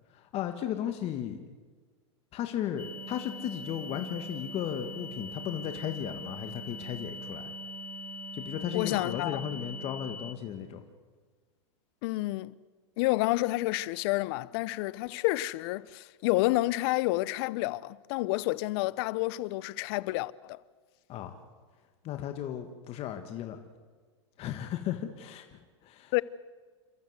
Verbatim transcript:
啊，这个东西它是它是自己就完全是一个物品，它不能再拆解了吗？还是它可以拆解出来？就比如说它是一我个盒子，然后想想，里面装了有东西的那种。嗯，因为我刚刚说它是个实心儿的嘛，但是它确实有的能拆，有的拆不了。但我所见到的大多数都是拆不了的。啊，那它就不是耳机了。